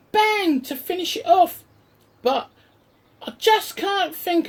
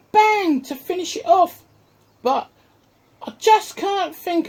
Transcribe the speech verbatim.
bang to finish it off. But I just can't think